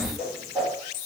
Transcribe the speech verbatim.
(no speech)